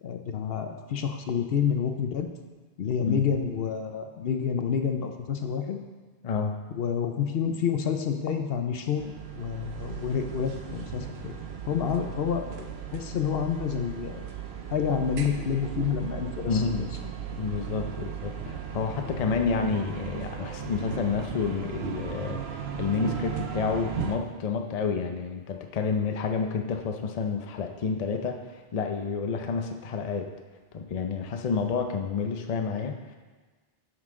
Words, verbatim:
بتاع في شخصيتين من ووكينج ديد، اللي هي ميجان وميجان ونيجان بقوا في مسلسل واحد. اه وفي في في مسلسل تاني بتاع ميشون و- وريك وريك مسلسل تاني. هم عم- هو تحس ان هو عنده زي حاجه عمالين يتكلموا فيها لما قالوا في امم الرسم. بالظبط بالظبط. هو حتى كمان يعني يعني حسيت المسلسل نفسه ال- ال- المين سكريبت بتاعه مط مط قوي. يعني انت بتتكلم ان الحاجه ممكن تخلص مثلا في حلقتين ثلاثه، لا يقول لك خمس ست حلقات. طب يعني حاسس الموضوع كان ممل شويه معايا.